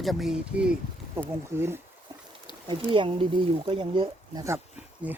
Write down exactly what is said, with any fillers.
จะมีที่ตกลงพื้นไอ้ที่ยังดีๆอยู่ก็ยังเยอะนะครับนี่